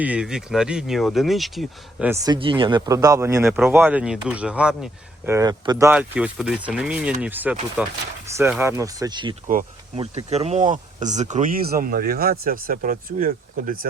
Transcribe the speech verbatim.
Вікна рідні, одинички, сидіння не продавлені, не провалені, дуже гарні. Педальки, ось подивіться, не міняні, все тут, все гарно, все чітко. Мультикермо з круїзом, навігація, все працює, кондиціонер.